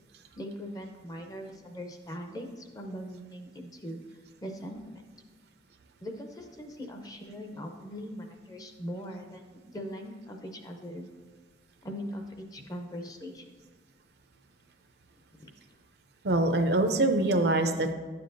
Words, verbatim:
They prevent minor misunderstandings from ballooning into resentment. The consistency of sharing openly matters more than the length of each other, I mean, of each conversation. Well, I also realized that